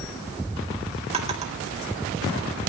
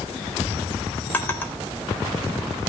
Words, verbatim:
(no speech)